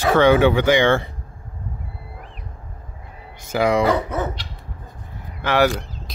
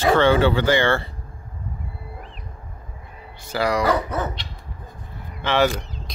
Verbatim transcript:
crowed over there. So, uh,